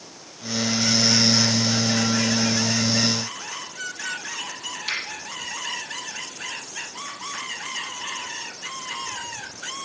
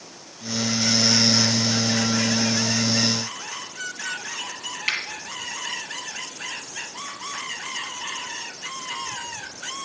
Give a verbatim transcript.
(no speech)